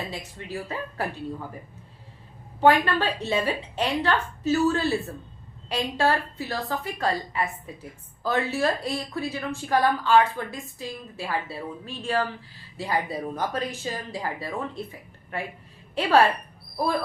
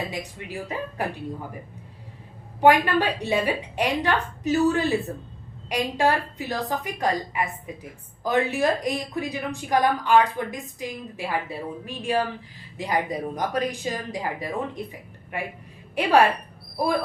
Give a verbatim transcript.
Next ভিডিওতে continue হবে। Point number eleven, end of pluralism, enter philosophical aesthetics. Earlier এই এক্ষুনি যেরকম শিখালাম, arts war distinct, they had their own medium, they had their own operation, they had their own effect, right? এবার ও